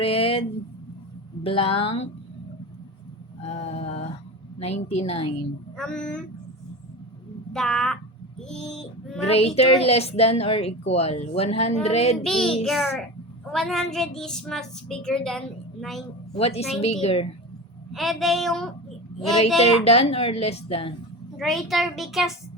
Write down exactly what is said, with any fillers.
red blank uh, ninety-nine. Um, the e, greater, less than, or equal. one hundred um, bigger. is... one hundred is much bigger than nine. What is ninety. Bigger? Eh, de yung, greater eh, de, than or less than? Greater because